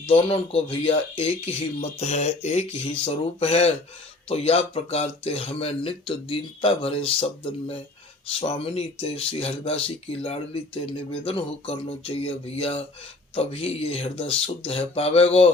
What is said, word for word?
दोनों को भैया एक ही मत है, एक ही स्वरूप है। तो या प्रकार ते हमें नित्य दीनता भरे शब्दन में स्वामिनी ते श्री हरिदासी की लाडली ते निवेदन हो करना चाहिए भैया, तभी ये हृदय शुद्ध है पावेगो।